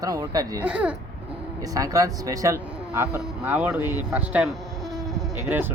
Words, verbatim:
మాత్రం వర్కౌట్ చేయండి. ఈ సంక్రాంతి స్పెషల్ ఆఫర్ మావాడు ఈ ఫస్ట్ టైం ఎగ్రేస్